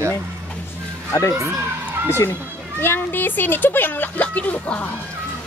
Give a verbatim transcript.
Ini ada di sini. Yang di sini, coba yang laki dulu kak.